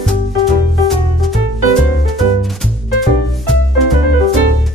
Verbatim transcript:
(no speech)